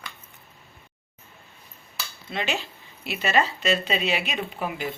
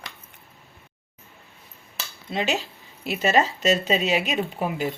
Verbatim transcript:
ನೋಡಿ ಈ ಥರ ತರಿತರಿಯಾಗಿ ರುಬ್ಕೊಬೇಕು.